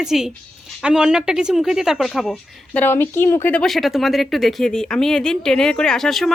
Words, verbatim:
আমি অন্য একটা কিছু মুখে দিই তারপর খাবো। দাঁড়াও আমি কি মুখে দেবো সেটা তোমাদের একটু দেখিয়ে দিই। আমি এদিন ট্রেনে করে আসার সময়